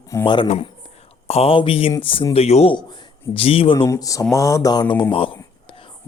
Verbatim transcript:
மரணம். ஆவியின் சிந்தையோ ஜீவனும் சமாதானமும் ஆகும்.